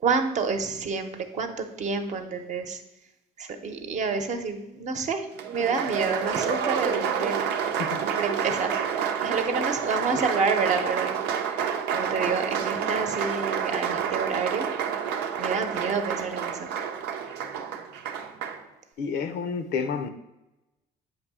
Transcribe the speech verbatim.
¿Cuánto es siempre? ¿Cuánto tiempo? ¿Entendés? So- Y, y a veces así, no sé, me da miedo, me asusta realmente la empresa. Es lo que no nos vamos a salvar, ¿verdad? Pero, como te digo, en esta así, en este horario, me da miedo pensar en eso. Y es un tema